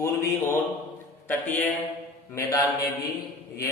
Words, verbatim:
पूर्वी और तटीय मैदान में भी ये